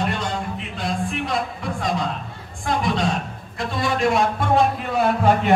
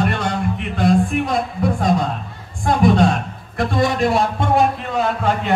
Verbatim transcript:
Marilah kita simak bersama sambutan Ketua Dewan Perwakilan Rakyat